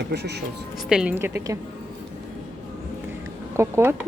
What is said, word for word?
Пишу щось. Стильненьке таке. Кокот.